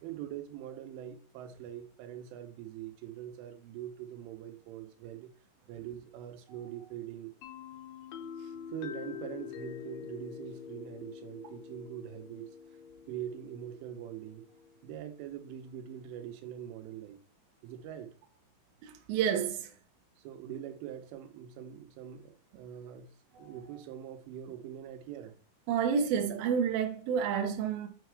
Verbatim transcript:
In today's modern life, fast life, parents are busy, children are glued to the mobile phones, value, values are slowly fading. So grandparents help in reducing screen addiction, teaching good habits, creating emotional bonding. They act as a bridge between tradition and modern life. Is it right? Yes. So would you like to add some some some uh, s- some of your opinion at here? Uh, yes, yes. I would like to add some